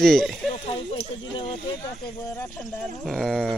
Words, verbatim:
पैसे दिले होते त्याचे बरा थंडा